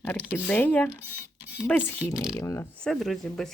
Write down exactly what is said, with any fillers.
орхідея без хімії у нас. Все, друзі, без